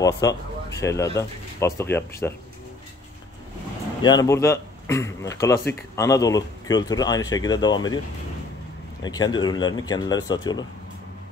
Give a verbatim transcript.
Devasa şeylerden bastık yapmışlar. Yani burada klasik Anadolu kültürü aynı şekilde devam ediyor. Kendi ürünlerini kendileri satıyorlar.